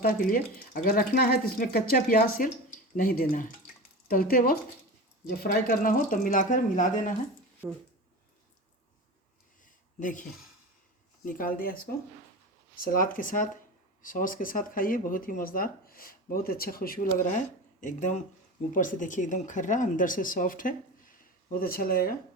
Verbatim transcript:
के लिए अगर रखना है तो इसमें कच्चा प्याज सिर्फ नहीं देना है, तलते वक्त जब फ्राई करना हो तब मिलाकर मिला देना है। देखिए निकाल दिया इसको, सलाद के साथ सॉस के साथ खाइए, बहुत ही मज़ेदार, बहुत अच्छा खुशबू लग रहा है एकदम। ऊपर से देखिए एकदम खर्रा, अंदर से सॉफ्ट है, बहुत अच्छा लगेगा।